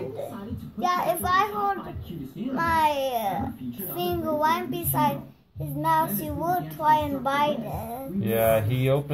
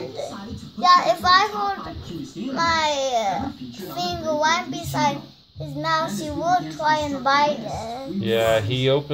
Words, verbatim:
Yeah, if I hold my uh, finger one beside his mouth, he will try and bite it. Yeah, he opened.